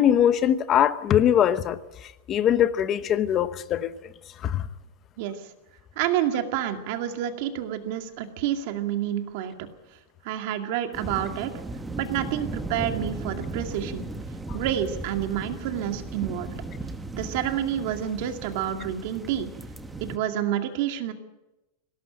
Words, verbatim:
Emotions are universal. Even the tradition looks the difference. Yes, and in Japan, I was lucky to witness a tea ceremony in Kyoto. I had read about it, but nothing prepared me for the precision, grace, and the mindfulness involved. The ceremony wasn't just about drinking tea, it was a meditation